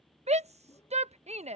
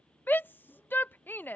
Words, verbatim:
Mister Penis!